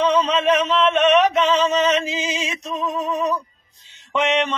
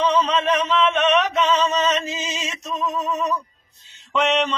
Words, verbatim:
मलमल गावानी तू